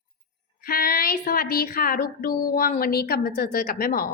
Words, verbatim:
ฮายสวัสดีค่ะลูกดวงวันนี้กลับมาเจอเจอกับแม่หมอ